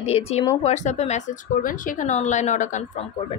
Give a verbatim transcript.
দিয়েছি। ইমো হোয়াটসঅ্যাপে মেসেজ করবেন, সেখানে অনলাইন অর্ডার কনফার্ম করবেন।